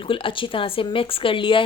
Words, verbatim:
बिल्कुल अच्छी तरह से मिक्स कर लिया है।